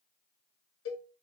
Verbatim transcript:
(no speech)